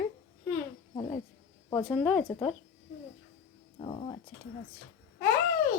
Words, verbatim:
ভালো হয়েছে? পছন্দ হয়েছে তোর? ও আচ্ছা, ঠিক আছে।